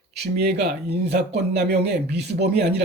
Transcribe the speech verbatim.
추미애가 인사권 남용의 미수범이 아니라